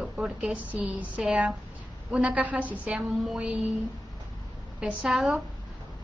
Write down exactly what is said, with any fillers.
porque si sea una caja, si sea muy pesado,